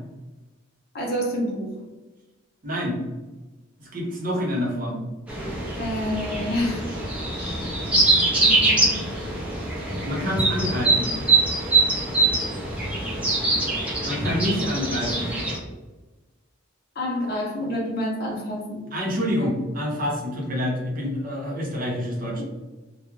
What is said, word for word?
Also aus dem Buch. Nein, es gibt's noch in einer Form. Äh. Man kann es angreifen. Man kann nicht angreifen. Angreifen oder du meinst anfassen? Ah, Entschuldigung, anfassen, tut mir leid, ich bin äh, österreichisches Deutsch.